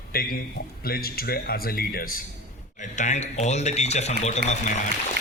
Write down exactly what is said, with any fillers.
taking pledge today as a leaders. I thank all the teachers from bottom of my heart.